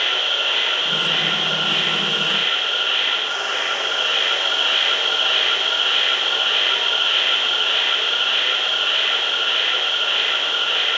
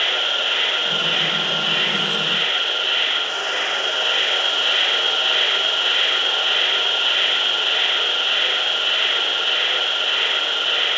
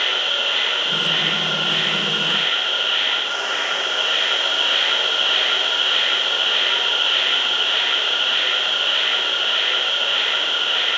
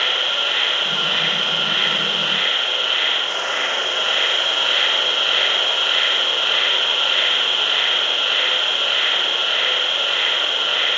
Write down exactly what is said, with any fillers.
(no speech)